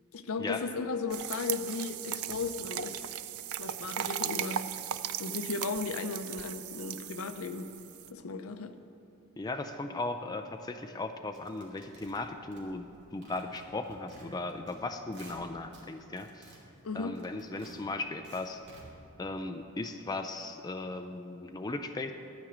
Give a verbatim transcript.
Ich glaube, ja. Das ist immer so eine Frage, wie exposed man sich von Sprache gegenüber und wie viel Raum die einnimmt in einem, in einem Privatleben, das man gerade hat. Ja, das kommt auch äh, tatsächlich auch darauf an, welche Thematik du, du gerade besprochen hast oder über was du genau nachdenkst. Ja? Mhm. Ähm, wenn, es, wenn es zum Beispiel etwas ähm, ist, was ähm, knowledge-based